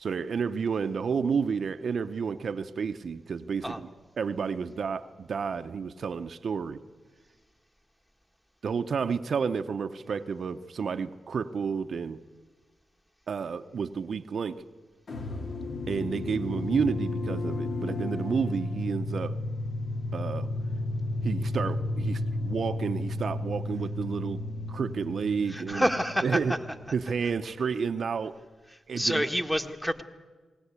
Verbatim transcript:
So they're interviewing the whole movie. They're interviewing Kevin Spacey because basically uh. everybody was di- died and he was telling the story. The whole time he's telling it from a perspective of somebody crippled and uh, was the weak link. And they gave him immunity because of it. But at the end of the movie, he ends up, uh, he start, he's walking, he stopped walking with the little crooked leg and his hands straightened out. And so then, he wasn't crippled